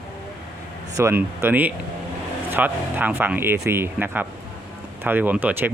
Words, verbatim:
ส่วนตัวนี้ช็อตทางฝั่ง เอ ซี นะครับเท่าที่ผมตรวจเช็ค